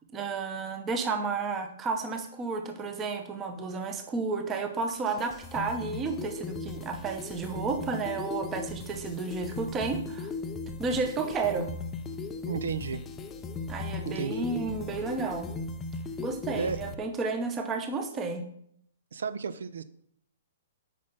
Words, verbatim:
ahn, deixar uma calça mais curta, por exemplo, uma blusa mais curta. Aí eu posso adaptar ali o tecido, que a peça de roupa, né? Ou a peça de tecido do jeito que eu tenho, do jeito que eu quero. Entendi. Aí é bem, bem legal. Gostei, me aventurei nessa parte, gostei. Sabe que eu fiz